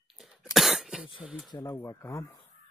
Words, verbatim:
तो सभी चला हुआ काम